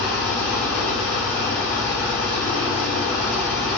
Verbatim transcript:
(no speech)